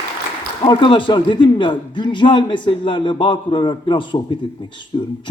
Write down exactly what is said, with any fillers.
Arkadaşlar dedim ya, güncel meselelerle bağ kurarak biraz sohbet etmek istiyorum.